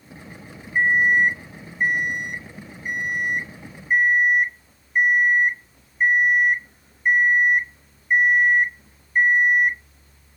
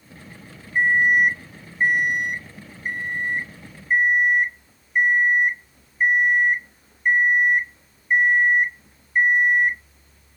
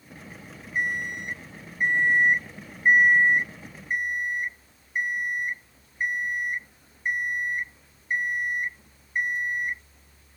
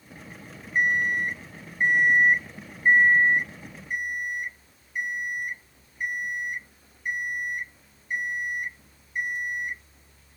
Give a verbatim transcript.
(no speech)